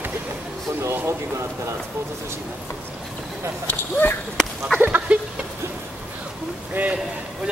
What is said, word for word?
今度大きくなったらスポーツ寿司になってるんですか。えー